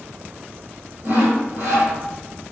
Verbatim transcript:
(no speech)